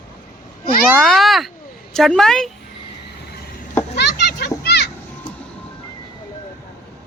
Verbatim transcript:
વાહ જન્માઈ